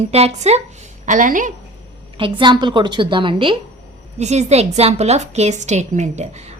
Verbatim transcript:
Syntax అలానే example కూడా చూద్దామండి. This is the example of case statement.